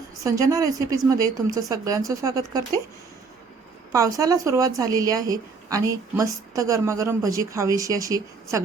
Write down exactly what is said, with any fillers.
संजना रेसिपीजमध्ये तुमचं सगळ्यांचं स्वागत करते। पावसाला सुरुवात झालेली आहे आणि मस्त गरमागरम भजी खावीशी अशी